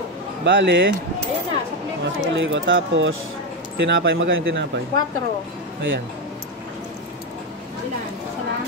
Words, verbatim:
Bale, masukli ko. Tapos, tinapay. Magkano tinapay? four. Ayan.